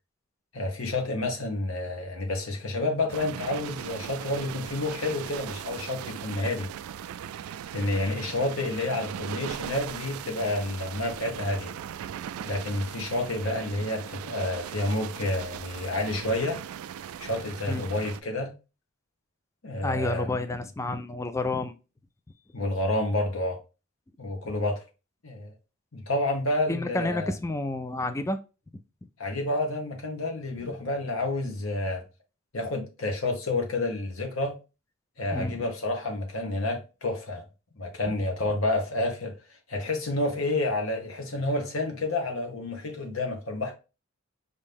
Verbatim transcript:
آه، في شاطئ مثلا، آه، يعني بس كشباب بقى طبعا انت عاوز شاطئ برضه يكون فيه موج حلو كده، مش عاوز شاطئ يكون هادي. لان يعني الشواطئ اللي هي على الكورنيش هناك دي بتبقى الميه بتاعتها هاديه، لكن في شواطئ بقى اللي هي بتبقى فيها موج آه، يعني عالي شويه، شاطئ زي مم. الأبيض كده. ايوه، آه، الرباعي ده انا اسمع عنه، والغرام. والغرام برضو اه، وكليوباترا. آه، طبعا بقى في مكان هناك ال- اسمه عجيبة. عجيبة اه، ده المكان ده اللي بيروح بقى اللي عاوز آه، ياخد شوية صور كده للذكرى. آه، عجيبة مم. بصراحة المكان هناك تحفة، مكان يعتبر بقى في آخر، يعني تحس إن هو في إيه، على يحس إن هو لسان كده على والمحيط قدامك على البحر.